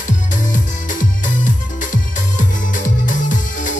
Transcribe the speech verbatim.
(no speech)